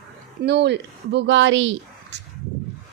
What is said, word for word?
நூல் புகாரி.